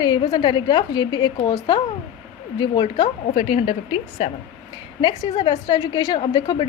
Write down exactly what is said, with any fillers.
Evasion telegraph, ये भी एक कॉज था रिवोल्ट का of eighteen fifty seven. Next is a western education. अब देखो